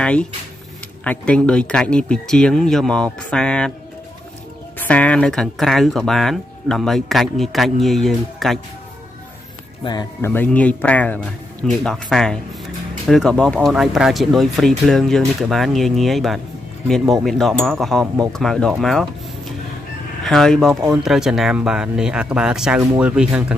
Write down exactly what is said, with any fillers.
ai ai tên đôi cái này bị chiếng do một xa xa nơi khẳng cày của bán đầm mấy cạnh như cạnh như cạnh mà đầm mấy nghề pra mà nghề đọt xài rồi có bóp on ai pra chuyện đôi free phượng dương đi các bạn nghề nghề bạn miền bộ miền đỏ máu có hòm bộ màu đỏ máu hai bóp on trời trần nam bạn này à các bạn sao mua vi hàng